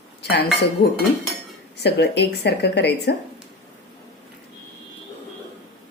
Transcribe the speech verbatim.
छानसं घोटून सगळं एकसारखं करायचं.